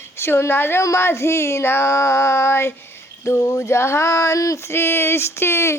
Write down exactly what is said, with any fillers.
সোনার মাঝিনায় দু জাহান সৃষ্টি